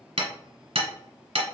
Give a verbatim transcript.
(no speech)